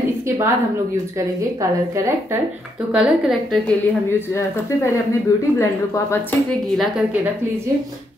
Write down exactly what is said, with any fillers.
इसके बाद हम लोग यूज करेंगे कलर करेक्टर। तो कलर करेक्टर के लिए हम यूज सबसे पहले अपने ब्यूटी ब्लेंडर को आप अच्छे से गीला करके रख लीजिए।